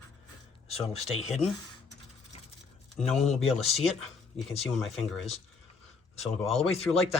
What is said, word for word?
So it'll stay hidden. No one will be able to see it. You can see where my finger is. So it'll go all the way through like that.